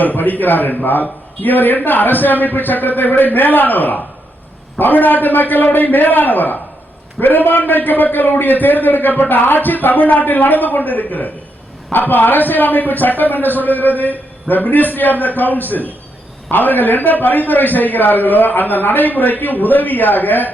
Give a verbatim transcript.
படிக்கிறார் என்றால் இவர் எந்த அரசியலமைப்பு சட்டத்தை விட மேலானவரா? தமிழ்நாட்டு மக்களுடைய மேலானவரா? பெரும்பான்மைக்கு மக்களுடைய தேர்ந்தெடுக்கப்பட்ட ஆட்சி தமிழ்நாட்டில் நடந்து கொண்டிருக்கிறது. அப்ப அரசியலமைப்பு சட்டம் என்ன சொல்லுகிறது? The Ministry of the Council அவர்கள் என்ன பரிந்துரை செய்கிறார்களோ அந்த நடைமுறைக்கு உதவியாக